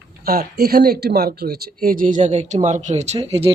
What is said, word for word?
আর এখানে একটি মার্ক রয়েছে, এই যে এই জায়গায় একটি মার্ক রয়েছে, এই যে